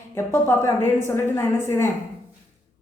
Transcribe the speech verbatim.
எப்போ பார்ப்பேன் அப்படின்னு சொல்லிட்டு நான் என்ன செய்கிறேன்,